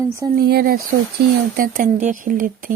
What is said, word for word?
Asa niya resochi uta tandia khiliti.